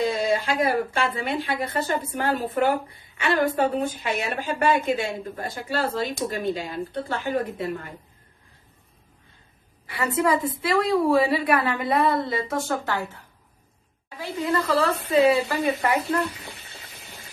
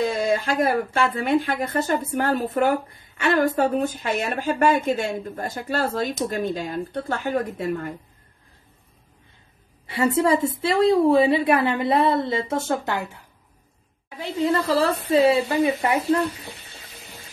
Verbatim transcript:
حاجه بتاعت زمان، حاجه خشب اسمها المفراك، انا ما بستخدموش الحقيقه، انا بحبها كده يعني، بيبقى شكلها ظريف وجميله يعني، بتطلع حلوه جدا معايا. هنسيبها تستوي ونرجع نعمل لها الطشه بتاعتها. حبايبي هنا خلاص الباميه بتاعتنا